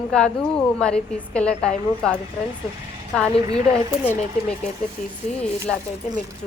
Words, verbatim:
కాదు మరి తీసుకెళ్ళే టైము కాదు ఫ్రెండ్స్. కానీ వీడియో అయితే నేనైతే మీకైతే తీసి ఇలాగైతే మీకు